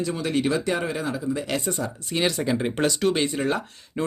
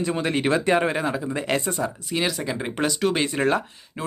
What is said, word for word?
അഞ്ച് മുതൽ ഇരുപത്തിയാറ് വരെ നടക്കുന്നത് S S R senior secondary plus two ബേസിലുള്ള